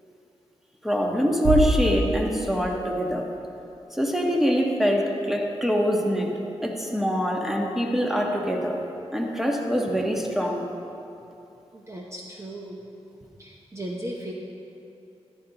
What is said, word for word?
Problems were shared and solved together. Society really felt like close knit. It's small and people are together. And trust was very strong. That's true. Gen Z feel